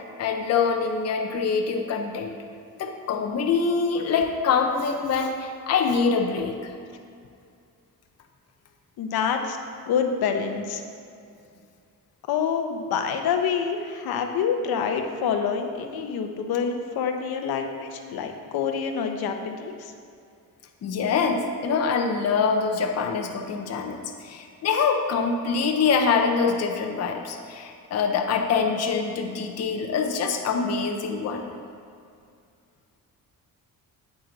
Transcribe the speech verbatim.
and learning and creative content. The comedy like comes in when I need a break. That's good balance. Oh, by the way, have you tried following any YouTuber for new language like Korean or Japanese? Yes, you know, I love those Japanese cooking channels. They have completely are having those different vibes. Uh, the attention to detail is just amazing one.